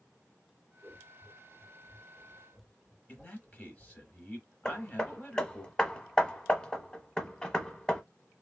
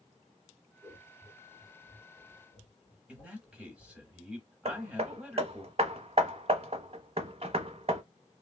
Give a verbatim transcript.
"In that case," said he, "I have a letter for you."